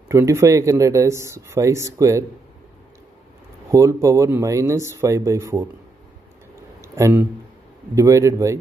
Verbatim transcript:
twenty-five I can write as five square whole power minus five by four and divided by